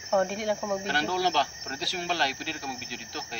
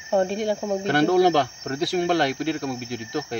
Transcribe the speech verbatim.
Oh, dili lang ko mag-video. Kanang doon na ba? Pero dito yung balay, pwede ka mag-video dito. Kay